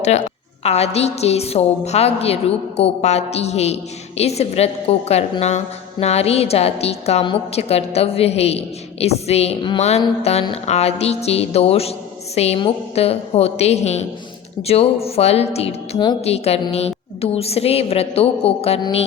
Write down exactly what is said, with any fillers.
आदि के सौभाग्य रूप को पाती है। इस व्रत को करना नारी जाति का मुख्य कर्तव्य है। इससे मन तन आदि के दोष से मुक्त होते हैं। जो फल तीर्थों के करने, दूसरे व्रतों को करने